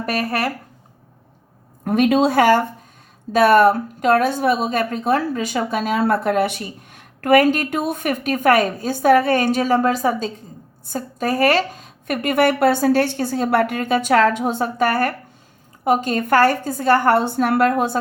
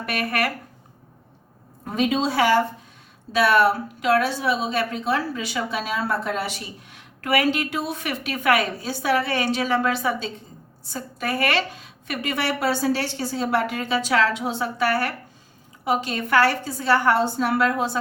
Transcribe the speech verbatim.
पे है we do have the Taurus Virgo Capricorn वृषभ कन्या और मकर राशि। ट्वेंटी टू फिफ्टी फाइव इस तरह के एंजल नंबर्स आप देख सकते हैं। फिफ्टी फाइव परसेंटेज किसी के बैटरी का चार्ज हो सकता है। ओके, फाइव किसी का हाउस नंबर हो सकता है।